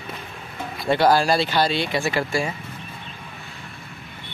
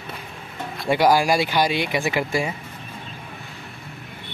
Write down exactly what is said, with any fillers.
देखो अरना दिखा रही है कैसे करते हैं।